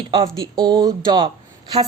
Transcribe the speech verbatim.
of the old dog.